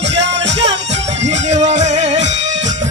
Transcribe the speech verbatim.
(no speech)